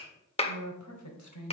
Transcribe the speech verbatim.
You are a perfect stranger.